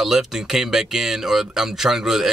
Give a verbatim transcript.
I left and came back in, or I'm trying to go to the